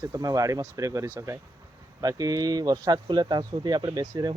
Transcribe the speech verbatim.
તમે વાડીમાં સ્પ્રે કરી શકાય. બાકી વરસાદ ખુલે ત્યાં સુધી આપણે બેસી રહેવું